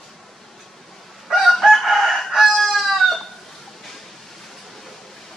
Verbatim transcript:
(no speech)